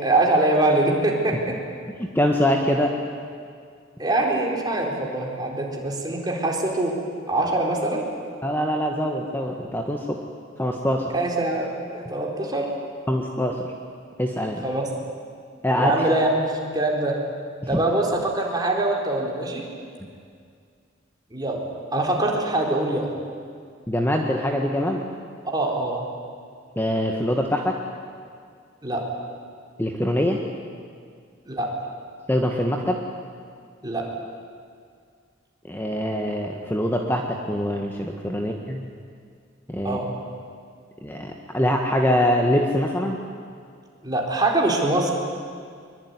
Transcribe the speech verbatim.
عاش على ياباني دي. كم ساعة كده؟ يعني مش عارف والله، ما عدتش، بس ممكن حسيته عشرة مثلا. لا لا لا لا، زود زود، انت هتنصب. خمستاشر. ماشي. تلتاشر. خمستاشر. اسأل انت. خلاص يا عم. لا يا عم مش الكلام ده. طب انا بص هفكر في حاجة وانت قول لي، ماشي؟ يلا انا فكرت في حاجة، قول يلا. جماد؟ الحاجة دي جماد؟ اه اه. آه، في الأوضة بتاعتك؟ لا. إلكترونية؟ لا. تستخدم في المكتب؟ لا. آه، في الأوضة بتاعتك ومش إلكترونية؟ آه، اه. آه، لها حاجة لبس مثلا؟ لا، حاجة مش في مصر.